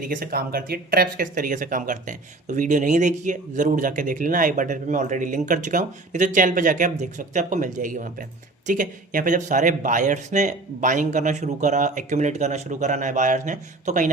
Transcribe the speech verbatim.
तरीके से काम करती है, ट्रैप्स किस तरीके से काम करते हैं। तो वीडियो नहीं देखिए ज़रूर जाके देख लेना, आई बटन पे मैं ऑलरेडी लिंक कर चुका हूँ, नहीं तो चैनल पे जाके आप देख सकते हैं, आपको मिल जाएगी वहाँ पे। ठीक है, यहाँ पे जब सारे बायर्स ने बाइंग करना शुरू करा, एक्यूमुलेट करना शुरू करा नए बायर्स ने, तो कहीं